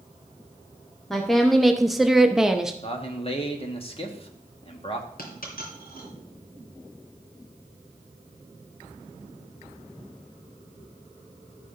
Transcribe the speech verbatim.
My family may consider it banished. Saw him laid in the skiff and brought.